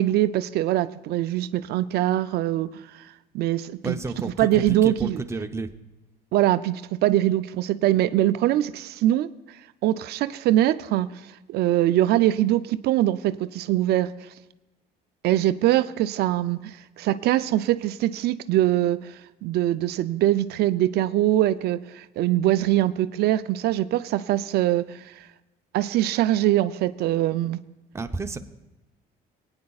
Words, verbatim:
régler parce que voilà, tu pourrais juste mettre un quart, euh, mais c- puis Ouais, c'est tu encore trouves pas plus des rideaux compliqué pour le qui, côté réglé. voilà, puis tu trouves pas des rideaux qui font cette taille. Mais, mais le problème, c'est que sinon, entre chaque fenêtre, euh, il y aura les rideaux qui pendent en fait quand ils sont ouverts. Et j'ai peur que ça, que ça casse en fait l'esthétique de, de, de cette baie vitrée avec des carreaux, avec euh, une boiserie un peu claire comme ça. J'ai peur que ça fasse euh, assez chargé en fait. euh. Après, ça,